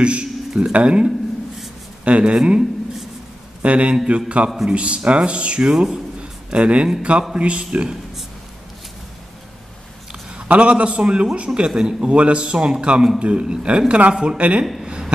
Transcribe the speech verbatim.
N, ln, ln de k plus un sur ln k plus deux. Alors هاد لا سوم الاول شنو كيعطيني؟ هو لا سوم كامل دو n كنعرفو ln